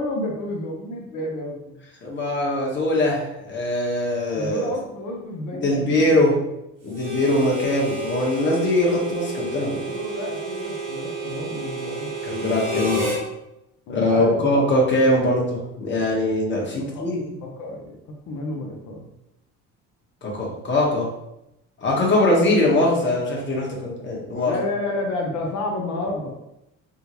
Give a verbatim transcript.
مازولا. آه ديل بيرو. ديل بيرو مكان، هو الناس دي خط نص كابتن. كان بيلعب كام؟ آه كاكا كام برضه يعني، لا في كتير. كاكا كاكا اه كاكا برازيلي، لا مؤاخذة، أنا مش عارف ليه رحت كاكا، لا مؤاخذة. لا لا لا، ده انت صعب النهارده.